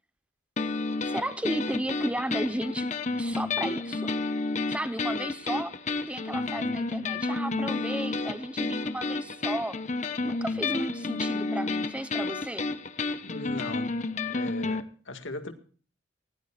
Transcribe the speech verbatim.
Será que ele teria criado a gente só pra isso? Sabe, uma vez só? Tem aquela frase na internet, ah, aproveita, a gente vive uma vez só. Nunca fez muito sentido pra mim. Fez pra você? Não. É, acho que é até